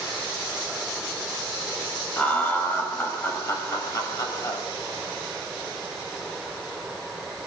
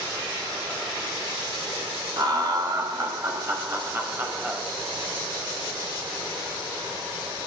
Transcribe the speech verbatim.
(no speech)